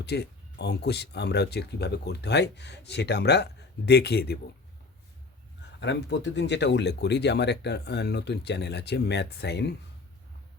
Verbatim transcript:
হচ্ছে অঙ্ক আমরা হচ্ছে কীভাবে করতে হয় সেটা আমরা দেখিয়ে দেব। আর আমি প্রতিদিন যেটা উল্লেখ করি যে আমার একটা নতুন চ্যানেল আছে ম্যাথ সাইন,